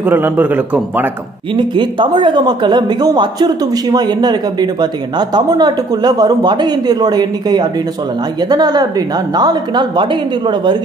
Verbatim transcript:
குரல் நண்பர்களுக்கும் வணக்கம். இன்னைக்கு தமிழக மக்களை மிகவும் அச்சுறுத்தும் விஷயமா என்ன இருக்கு அப்படின்னு பாத்தீங்கன்னா, தமிழ்நாட்டுக்குள்ள வரும் வட இந்தியர்களோட எண்ணிக்கை அப்படின்னு சொல்லலாம். எதனால அப்படின்னா, நாளுக்கு நாள் வட இந்தியர்களோட வருகை